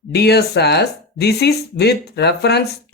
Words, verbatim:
Dear sirs, this is with reference